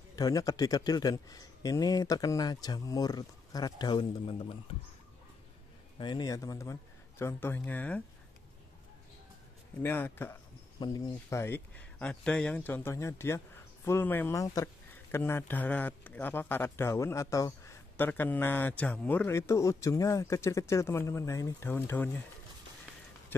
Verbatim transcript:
daunnya kerdil-kerdil dan ini terkena jamur karat daun teman-teman. Nah ini ya teman-teman, contohnya ini agak mending baik. Ada yang contohnya dia full memang terkena darat apa karat daun atau terkena jamur, itu ujungnya kecil-kecil teman-teman. Nah ini daun-daunnya